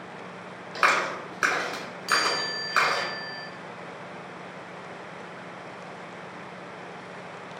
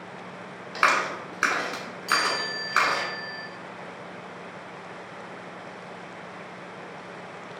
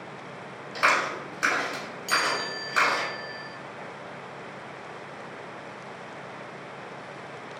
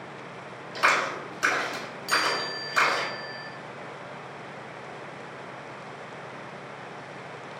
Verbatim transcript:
(no speech)